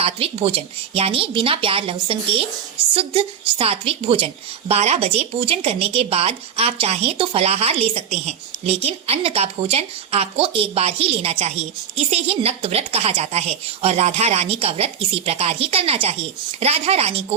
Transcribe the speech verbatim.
सात्विक भोजन यानी बिना प्याज लहसुन के शुद्ध सात्विक भोजन। बारह बजे पूजन करने के बाद आप चाहें तो फलाहार ले सकते हैं, लेकिन अन्न का भोजन आपको एक बार ही लेना चाहिए। इसे ही नक्त व्रत कहा जाता है और राधा रानी का व्रत इसी प्रकार ही करना चाहिए। राधा रानी को